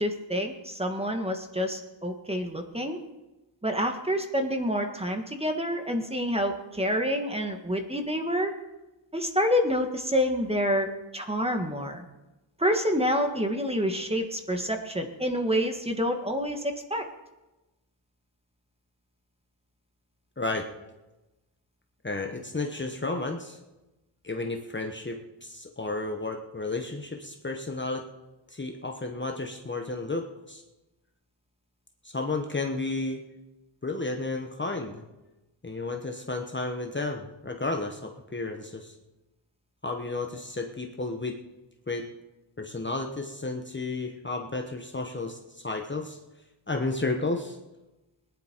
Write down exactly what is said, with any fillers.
to think someone was just okay looking. But after spending more time together and seeing how caring and witty they were, I started noticing their charm more. Personality really reshapes perception in ways you don't always expect. Right. And it's not just romance. Even if friendships or work relationships, personality often matters more than looks. Someone can be brilliant and kind, and you want to spend time with them, regardless of appearances. Have you noticed that people with great personalities tend to have better social cycles? I mean, circles?